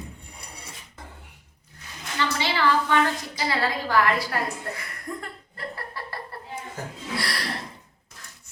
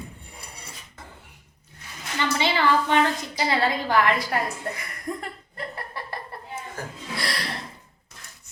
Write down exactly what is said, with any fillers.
ನಮ್ಮನೇನು of ಮಾಡೋ chicken ಎಲ್ಲರಿಗೆ ಭಾಳ ಇಷ್ಟ ಆಗುತ್ತೆ.